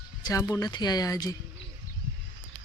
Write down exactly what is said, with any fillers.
જાંબુ નથી આવ્યા હજી.